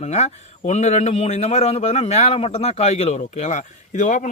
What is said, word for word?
ஒன்று ரெண்டு மூணு இந்த மாதிரி வந்து பார்த்தீங்கன்னா மேலே மட்டும் தான் காய்கள் வரும். ஓகேங்களா? இது ஓப்பன்